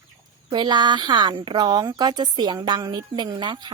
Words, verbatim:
เวลาห่านร้องก็จะเสียงดังนิดนึงนะคะ